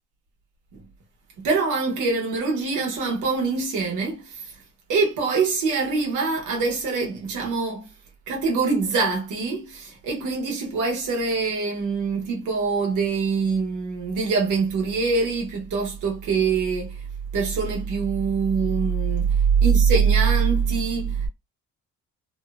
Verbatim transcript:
però anche la numerologia, insomma, è un po' un insieme, e poi si arriva ad essere, diciamo, categorizzati, e quindi si può essere mh, tipo dei, degli avventurieri piuttosto che persone più mh, insegnanti.